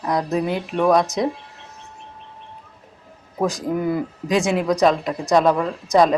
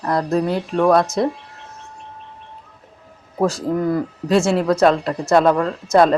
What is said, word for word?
আর দুই মিনিট লো আছে কষি ভেজে নিব চালটাকে। চাল আবার চাল